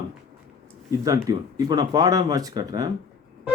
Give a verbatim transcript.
இதுதான் டியூன். இப்போ நான் பாடாமல் வாட்ச் காட்டுறேன்.